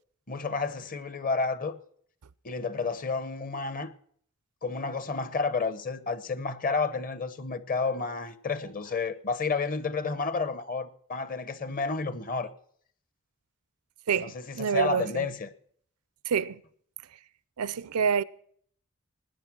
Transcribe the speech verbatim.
mucho más accesible y barato, y la interpretación humana como una cosa más cara, pero al ser, al ser más cara va a tener entonces un mercado más estrecho. Entonces va a seguir habiendo intérpretes humanos, pero a lo mejor van a tener que ser menos y los mejores. No sé Sí, si esa de sea la verdad, sí. tendencia. Sí. Así que hay